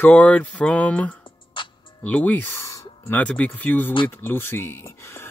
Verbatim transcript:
card from Luis, not to be confused with Lucy.